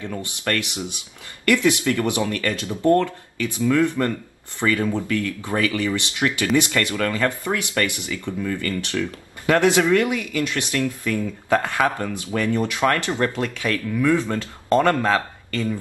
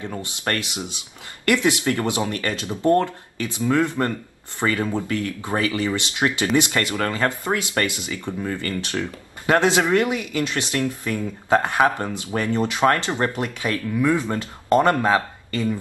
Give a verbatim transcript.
diagonal spaces. If this figure was on the edge of the board, its movement freedom would be greatly restricted. In this case, it would only have three spaces it could move into. Now, there's a really interesting thing that happens when you're trying to replicate movement on a map in